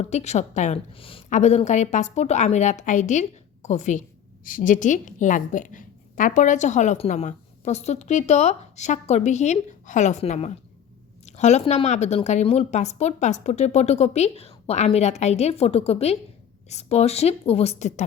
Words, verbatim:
কর্তৃক সত্যায়ন, আবেদনকারীর পাসপোর্ট ও আমিরাত আইডির কপি যেটি লাগবে। তারপর হচ্ছে হলফনামা, প্রস্তুতকৃত স্বাক্ষরবিহীন হলফনামা। হলফনামা আবেদনকারীর মূল পাসপোর্ট, পাসপোর্টের ফটোকপি ও আমিরাত আইডির ফটোকপি স্পষ্টভাবে উপস্থিত থাকে।